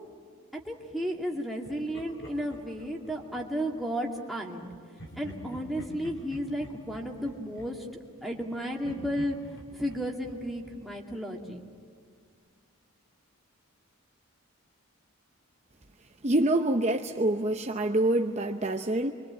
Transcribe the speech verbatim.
I think he is resilient in a way the other gods aren't. And honestly, he's like one of the most admirable figures in Greek mythology. You know who gets overshadowed but doesn't?